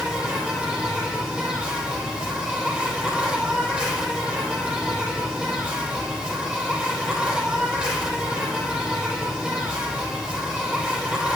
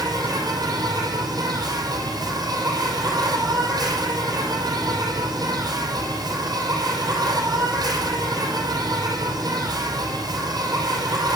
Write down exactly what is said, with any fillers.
(no speech)